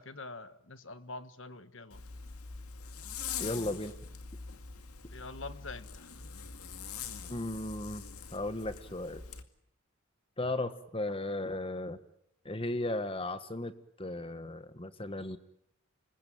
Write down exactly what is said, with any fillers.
كده نسأل بعض سؤال وإجابة. يلا بينا. يلا ابدأ انت. امم هقول لك سؤال. تعرف آه، ايه هي عاصمة آه، مثلا